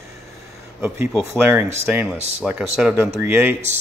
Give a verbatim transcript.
of people flaring stainless. Like I said, I've done three eighths.